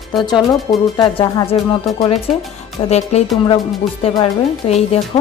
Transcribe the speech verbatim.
তো চলো পুরোটা জাহাজের মতো করেছে, তো দেখলেই তোমরা বুঝতে পারবে। তো এই দেখো